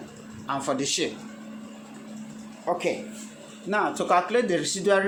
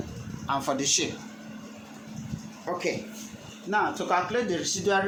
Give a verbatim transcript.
and for the share. Okay, now to calculate the residual